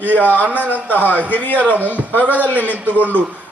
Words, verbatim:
ಈ ಅಣ್ಣನಂತಹ ಹಿರಿಯರ ಮುಂಭಾಗದಲ್ಲಿ ನಿಂತುಕೊಂಡು